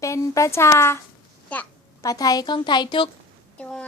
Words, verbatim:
เป็นประชาประไทยของไทยทุก